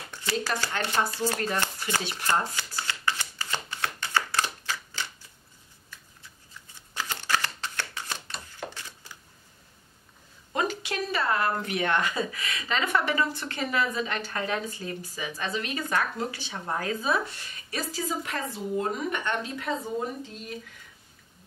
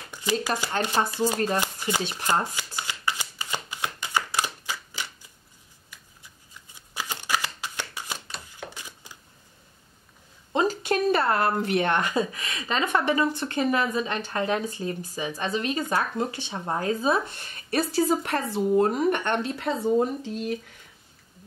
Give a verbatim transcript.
leg das einfach so, wie das für dich passt. Und Kinder haben wir. Deine Verbindung zu Kindern sind ein Teil deines Lebenssinns. Also wie gesagt, möglicherweise ist diese Person, äh, die Person, die